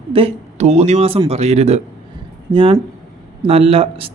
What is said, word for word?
ദേ തോന്നിവാസം പറയരുത്. ഞാൻ നല്ല